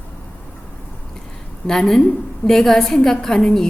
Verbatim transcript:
나는 내가 생각하는 이유